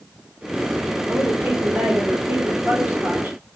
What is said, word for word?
Only people there are receiving photographs.